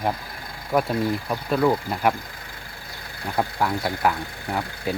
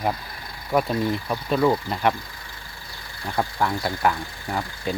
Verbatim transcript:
ครับก็จะมีพระพุทธรูปนะครับนะครับปางต่างๆนะครับเป็น